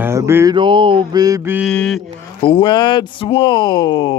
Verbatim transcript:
Rabbit, oh baby, what's wrong?